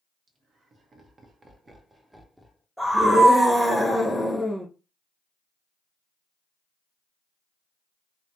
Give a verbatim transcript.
(no speech)